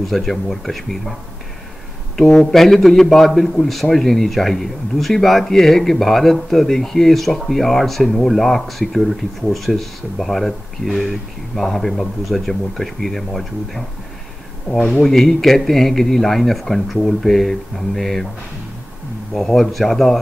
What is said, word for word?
जम्मू और कश्मीर में। तो पहले तो ये बात बिल्कुल समझ लेनी चाहिए। दूसरी बात ये है कि भारत देखिए इस वक्त भी आठ से नौ लाख सिक्योरिटी फोर्सेस भारत के वहाँ पे मकबूजा जम्मू और कश्मीर में मौजूद हैं, और वो यही कहते हैं कि जी लाइन ऑफ कंट्रोल पे हमने बहुत ज़्यादा